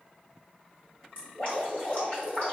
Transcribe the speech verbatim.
(no speech)